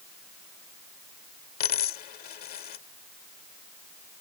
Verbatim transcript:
(no speech)